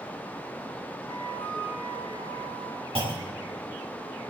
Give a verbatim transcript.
(no speech)